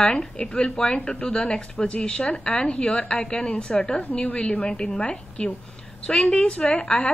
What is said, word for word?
and it will point to, to the next position, and here I can insert a new element in my queue. So in this way I have